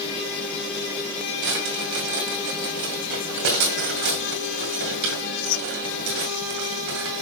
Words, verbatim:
(no speech)